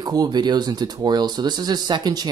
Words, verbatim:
cool videos and tutorials. So this is his second channel.